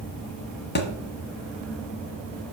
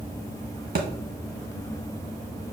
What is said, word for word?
(no speech)